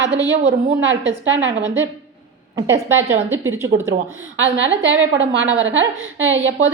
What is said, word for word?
அதுலேயே ஒரு மூணு நாலு டெஸ்ட்டாக நாங்கள் வந்து டெஸ்ட் பேட்சை வந்து பிரித்து கொடுத்துருவோம். அதனால் தேவைப்படும் மாணவர்கள் எப்போது